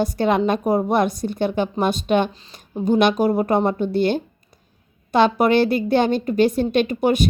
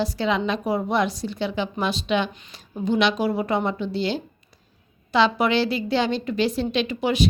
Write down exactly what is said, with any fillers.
আজকে রান্না করব আর সিল্কার কাপ মাছটা ভুনা করব টমেটো দিয়ে। তারপরে এদিক দিয়ে আমি একটু বেসিনটা একটু পরিষ্কার